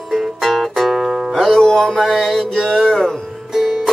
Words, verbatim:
I want my angel